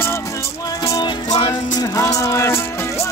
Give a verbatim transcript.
One heart.